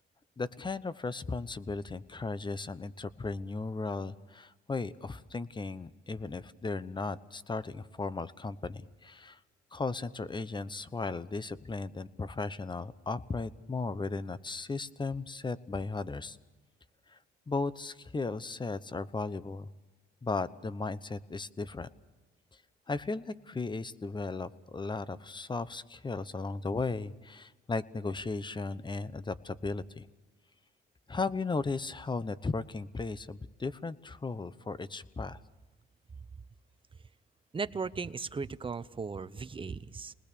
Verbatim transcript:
That kind of responsibility encourages an entrepreneurial way of thinking, even if they're not starting a formal company. Call center agents, while disciplined and professional, operate more within a system set by others. Both skill sets are valuable, but the mindset is different. I feel like V As develop a lot of soft skills along the way, like negotiation and adaptability. Have you noticed how networking plays a bit different role for each path? Networking is critical for V As.